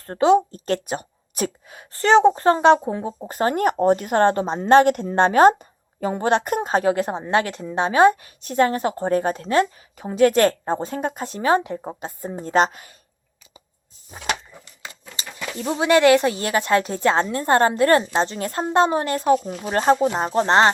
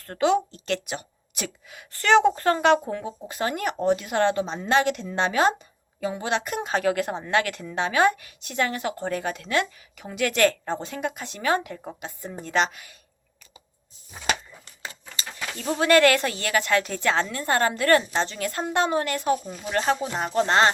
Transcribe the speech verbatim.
수도 있겠죠. 즉 수요 곡선과 공급 곡선이 어디서라도 만나게 된다면, 영보다 큰 가격에서 만나게 된다면 시장에서 거래가 되는 경제재라고 생각하시면 될 것 같습니다. 이 부분에 대해서 이해가 잘 되지 않는 사람들은 나중에 삼 단원에서 공부를 하고 나거나